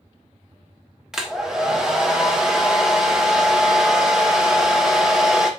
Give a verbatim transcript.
(no speech)